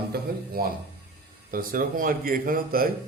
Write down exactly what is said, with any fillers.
মানটা হয় ওয়ান। তাহলে সেরকম আর কি এখানেও তাই।